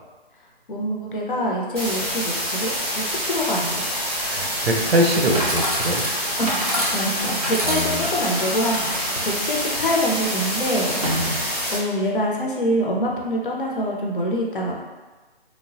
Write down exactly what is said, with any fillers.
몸무게가 이제 육십오 킬로그램, 육십 킬로그램가 아니에요. 백팔십에 오십오 킬로그램? 백팔십은 안 되고 한 백칠십팔 정도 있는데 어, 얘가 사실 엄마 품을 떠나서 좀 멀리 있다가